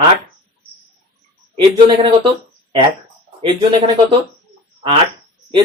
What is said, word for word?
আট, এর জন্য এখানে কত এক, এর জন্য এখানে কত আট,